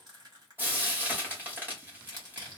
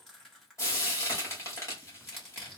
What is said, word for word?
(no speech)